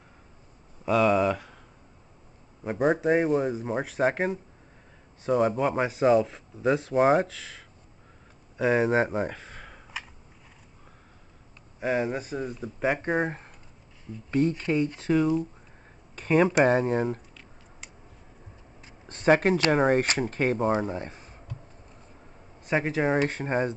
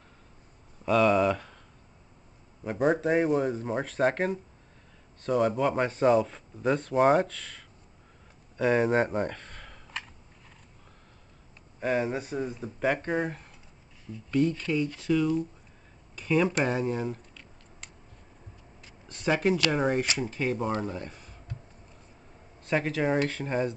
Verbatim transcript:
Uh, my birthday was March second, so I bought myself this watch and that knife. And this is the Becker B K two Campanion second generation K-bar knife. Second generation has